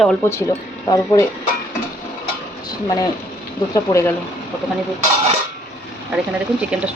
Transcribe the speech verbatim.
অল্প ছিল, তার উপরে মানে দুধটা পড়ে গেল, কতখানি দুধ। আর এখানে দেখুন চিকেনটা